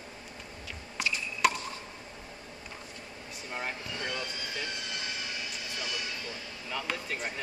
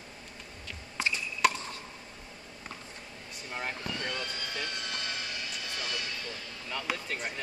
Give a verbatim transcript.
You see my racket's parallel to the fence? That's what I'm looking for. I'm not lifting right now.